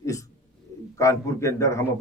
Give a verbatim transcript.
इस कानपुर के अंदर हम